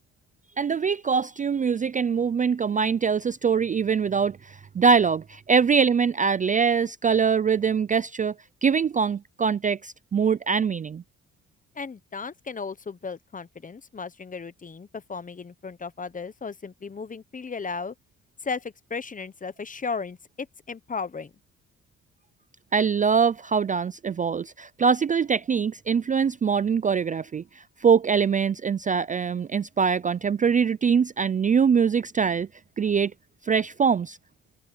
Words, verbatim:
And the way costume, music, and movement combine tells a story even without dialogue. Every element adds layers, color, rhythm, gesture, giving con- context, mood, and meaning. And dance can also build confidence, mastering a routine, performing in front of others, or simply moving freely allow self expression and self assurance. It's empowering. I love how dance evolves. Classical techniques influence modern choreography. Folk elements insi- um, inspire contemporary routines, and new music styles create fresh forms.